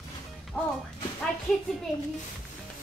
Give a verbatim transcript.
Oh, I kitty baby.